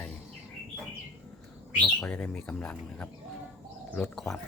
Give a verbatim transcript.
นกเขาจะได้มีกำลังนะครับลดความ